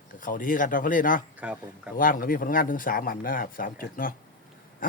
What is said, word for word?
เขาดีกันเราพอลี่เนาะครับผมว่างก็มีผลงานถึงสามอันนะครับสามจุดเนาะ